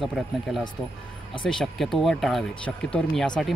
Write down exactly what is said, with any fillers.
प्रयत्न केला असतो, असे शक्यतोवर टाळावेत. शक्यतोवर मी यासाठी